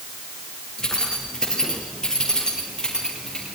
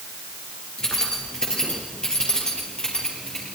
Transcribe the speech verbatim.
(no speech)